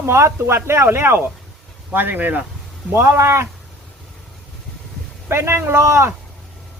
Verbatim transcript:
หมอตรวจแล้วแล้วว่าจังไงล่ะหมอว่าไปนั่งรอ